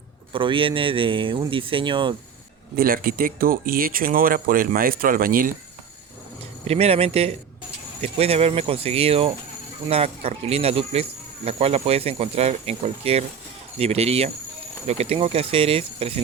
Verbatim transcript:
proviene de un diseño del arquitecto y hecho en obra por el maestro albañil. Primeramente, después de haberme conseguido una cartulina dúplex, la cual la puedes encontrar en cualquier librería, lo que tengo que hacer es presentar